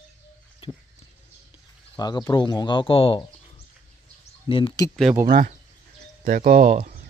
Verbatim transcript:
จุดฝากระโปรงของเขาก็เนียนกิ๊กเลยผมนะแต่ก็